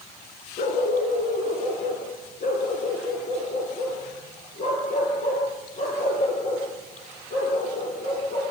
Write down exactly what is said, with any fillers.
(no speech)